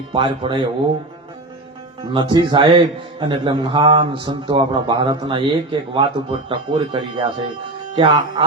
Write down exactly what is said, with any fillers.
પાર પડે એવું નથી સાહેબ. અને એટલે મહાન સંતો આપણા ભારતના એક એક વાત ઉપર ટકોર કરી રહ્યા છે કે આ